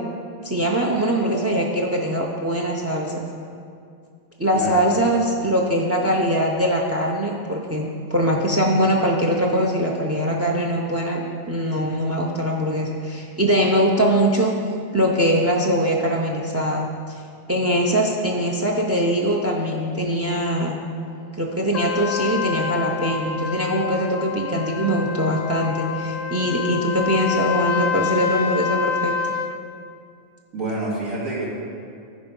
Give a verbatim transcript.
Si ya me como una hamburguesa, ya quiero que tenga buenas salsas. Las Claro. salsas, lo que es la calidad de la carne, porque por más que sean buenas cualquier otra cosa, si la calidad de la carne no es buena, no, no me gusta la hamburguesa. Y también me gusta mucho lo que es la cebolla caramelizada. En esas, en esa que te digo, también tenía, creo que tenía tocino y tenía jalapeño. Entonces tenía como que ese toque picantico y me gustó bastante. ¿Y, y tú qué piensas, Juanda? ¿Cuál sería tu hamburguesa perfecta? Bueno, fíjate que